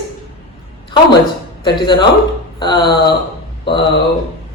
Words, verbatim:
How much? That is around uh, uh,